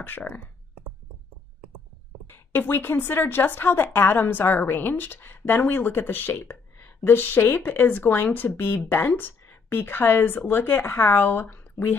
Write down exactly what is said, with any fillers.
structure. If we consider just how the atoms are arranged, then we look at the shape. The shape is going to be bent because look at how we